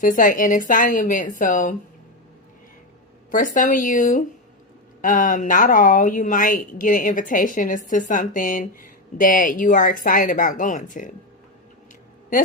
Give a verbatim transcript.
So it's like an exciting event. So for some of you, um, not all, you might get an invitation as to something that you are excited about going to.